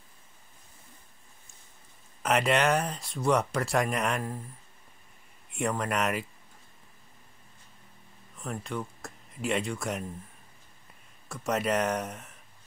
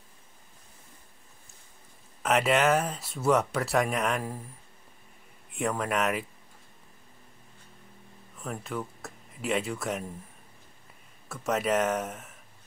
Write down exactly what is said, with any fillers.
Ada sebuah pertanyaan yang menarik untuk diajukan kepada